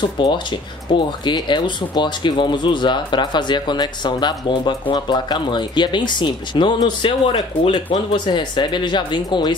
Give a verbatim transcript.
suporte, porque é o suporte que vamos usar para fazer a conexão da bomba com a placa-mãe. E é bem simples. No, no seu water cooler, quando você recebe, ele já vem com esse